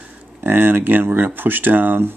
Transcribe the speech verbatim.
And again, we're going to push down